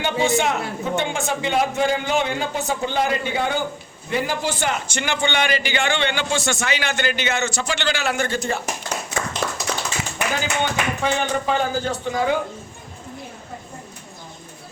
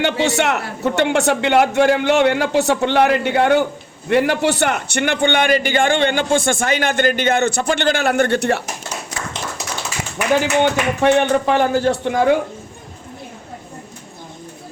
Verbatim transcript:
వెన్నపూస కుటుంబ సభ్యుల ఆధ్వర్యంలో వెన్నపూస పుల్లారెడ్డి గారు, వెన్నపూస చిన్న పుల్లారెడ్డి గారు, వెన్నపూస సాయినాథ్ రెడ్డి గారు, చప్పట్లు కూడా అందరు గట్టిగా మొదటి బహుమతి ముప్పై వేల రూపాయలు అందజేస్తున్నారు.